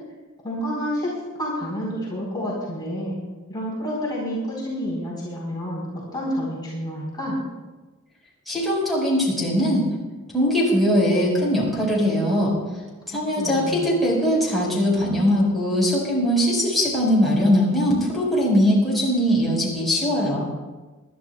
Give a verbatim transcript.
건강한 식습관 강연도 좋을 것 같은데, 이런 프로그램이 꾸준히 이어지려면 어떤 점이 중요할까? 실용적인 주제는 동기부여에 큰 역할을 해요. 참여자 그렇구나. 피드백을 자주 반영하고 소규모 실습 시간을 마련하면 프로그램이 꾸준히 이어지기 쉬워요.